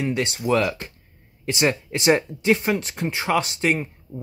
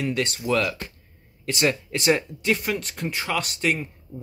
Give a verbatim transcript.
in this work. It's a, it's a different, contrasting